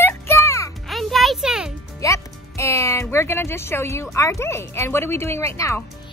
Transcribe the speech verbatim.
And Tyson. Yep, and we're gonna just show you our day. And what are we doing right now?